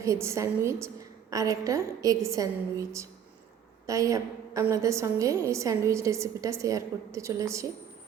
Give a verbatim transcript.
Veg sandwich আর একটা egg sandwich. তাই আপনাদের সঙ্গে এই স্যান্ডউইচ রেসিপিটা শেয়ার করতে চলেছি।